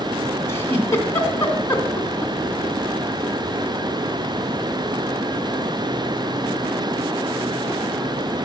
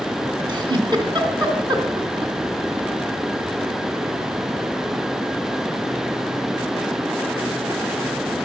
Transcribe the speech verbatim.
(no speech)